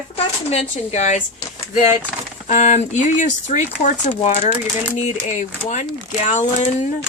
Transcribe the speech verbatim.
I forgot to mention, guys, that um, you use three quarts of water. You're going to need a one gallon